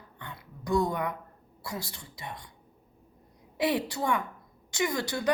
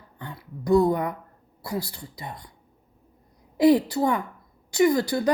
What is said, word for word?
un boa constructeur. Et toi, tu veux te battre?